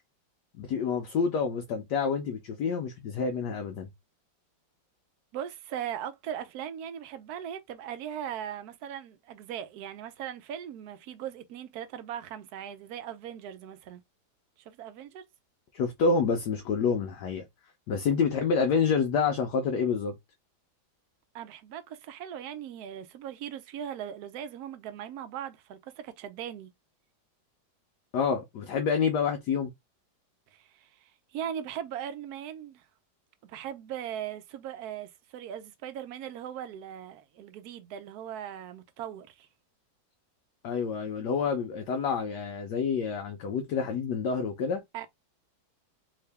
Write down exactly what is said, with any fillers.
بتبقي مبسوطة ومستمتعة وانت بتشوفيها ومش بتزهقي منها ابدا. بص، آه، اكتر افلام يعني بحبها اللي هي بتبقى ليها مثلا اجزاء، يعني مثلا فيلم فيه جزء اتنين تلاتة اربعة خمسة عادي، زي افنجرز مثلا. شفت افنجرز؟ شفتهم بس مش كلهم الحقيقة. بس انت بتحبي الافينجرز ده عشان خاطر ايه بالظبط؟ انا بحبها، قصة حلوة يعني، آه، سوبر هيروز فيها ل- لزاز، هما متجمعين مع بعض، فالقصة كانت شداني. اه، بتحبي انهي بقى واحد فيهم؟ يعني بحب ايرون مان، بحب آه، سوبر آه، سوري، قصدي سبايدر مان اللي هو ال- الجديد ده اللي هو متطور. ايوه ايوه، اللي هو بيبقى يطلع آه، زي عنكبوت كده حديد من ظهره وكده.